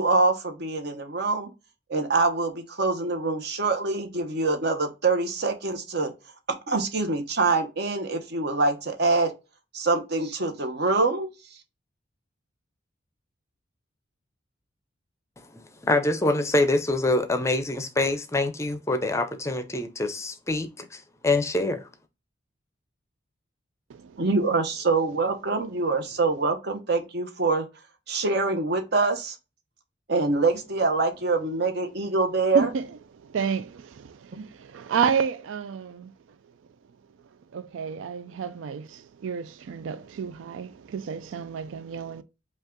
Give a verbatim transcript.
all for being in the room, and I will be closing the room shortly. Give you another thirty seconds to excuse me chime in if you would like to add something to the room. I just want to say this was an amazing space. Thank you for the opportunity to speak and share. You are so welcome. You are so welcome. Thank you for sharing with us. And Lexi, I like your mega eagle there. Thanks. I um okay, I have my ears turned up too high because I sound like I'm yelling.